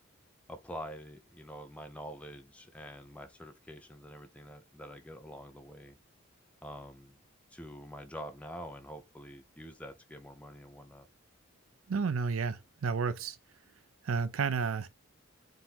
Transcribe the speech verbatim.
apply, you know, my knowledge and my certifications and everything that, that I get along the way um, to my job now, and hopefully use that to get more money and whatnot. No, no, yeah, that works. Uh, kind of